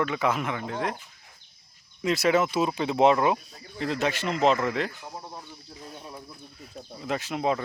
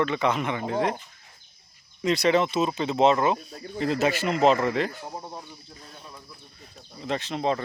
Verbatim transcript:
రోడ్లు కార్నర్ అండి ఇది. ఇటు సైడ్ ఏమో తూర్పు, ఇది బార్డరు, ఇది దక్షిణం బార్డర్, ఇది దక్షిణం బార్డర్.